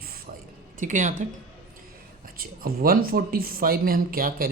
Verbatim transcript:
Five. ठीक है यहाँ तक। अच्छा अब वन फोर्टी फाइव में हम क्या करें,